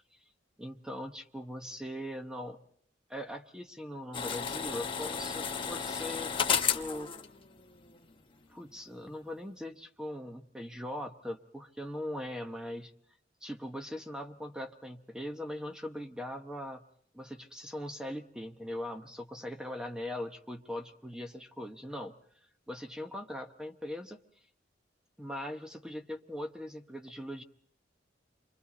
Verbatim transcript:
Então, tipo, você não. Aqui, assim, no, no Brasil, é como se você fosse. Putz, eu não vou nem dizer, tipo, um P J, porque não é, mas. Tipo, você assinava um contrato com a empresa, mas não te obrigava. Você, tipo, se são um C L T, entendeu? Ah, você só consegue trabalhar nela, tipo, oito horas por dia, essas coisas. Não. Você tinha um contrato com a empresa, mas você podia ter com outras empresas de logística